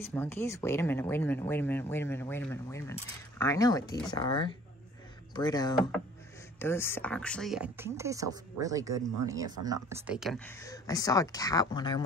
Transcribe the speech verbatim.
These monkeys, wait a minute, wait a minute, wait a minute, wait a minute, wait a minute, wait a minute. I know what these are. Brito. Those actually, I think they sell for really good money if I'm not mistaken. I saw a cat one. I